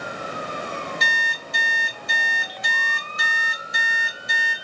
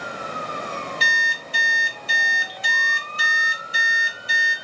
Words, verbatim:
(no speech)